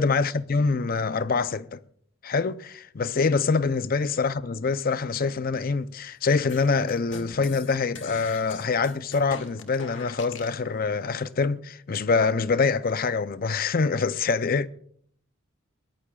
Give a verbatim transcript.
معايا لحد يوم آه، أربعة ستة. حلو. بس ايه، بس انا بالنسبه لي الصراحه، بالنسبه لي الصراحه انا شايف ان انا ايه، شايف ان انا الفاينل ده هيبقى هيعدي بسرعه بالنسبه لي، لان انا خلاص ده اخر آه، اخر ترم. مش ب... مش بضايقك ولا حاجه والله. بس يعني ايه.